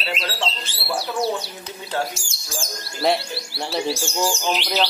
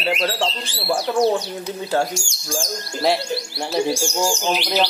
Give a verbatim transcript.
Daripada tapi coba terus intimidasi sebelah. Nek nek dituku Om Priok